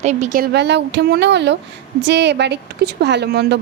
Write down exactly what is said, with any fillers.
তাই বিকেলবেলা উঠে মনে হলো যে এবার একটু কিছু ভালো মন্দ